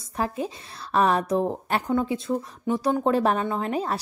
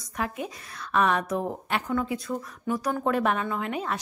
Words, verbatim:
থাকে, তো এখনও কিছু নতুন করে বানানো হয় নাই।